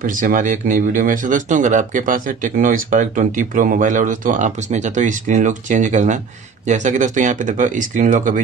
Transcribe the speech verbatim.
फिर से हमारी एक नई वीडियो में से दोस्तों, अगर आपके पास है Tecno Spark twenty pro mobile और दोस्तों आप उसमें चाहते हो स्क्रीन लॉक चेंज करना, जैसा कि दोस्तों यहाँ पे देखो स्क्रीन लॉक अभी